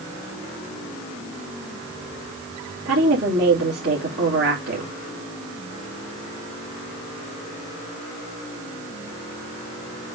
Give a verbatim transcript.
Patty never made the mistake of overacting.